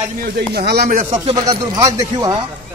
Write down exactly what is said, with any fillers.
आज में हाला में सबसे बड़का दुर्भाग्य देखियो वहाँ